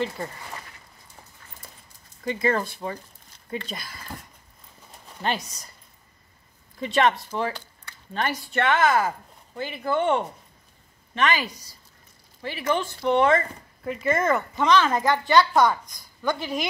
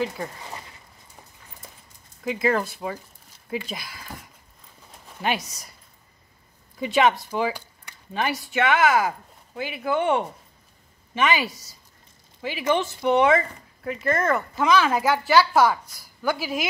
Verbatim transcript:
Good girl. Good girl, Sport. Good job. Nice. Good job, Sport. Nice job. Way to go. Nice. Way to go, Sport. Good girl. Come on, I got jackpots. Look at here.